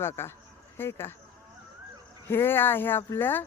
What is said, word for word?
बघा हे का, हे आहे आपल्या